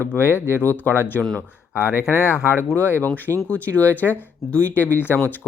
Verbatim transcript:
যে রোধ করার জন্য। আর এখানে হাড় গুঁড়ো এবং শিংকুচি রয়েছে দুই টেবিল চামচ।